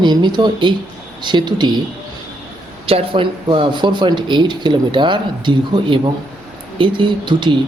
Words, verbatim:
নির্মিত এই সেতুটি চার point four point eight kilometre দীর্ঘ এবং এতে দুটি